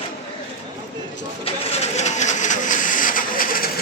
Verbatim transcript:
(no speech)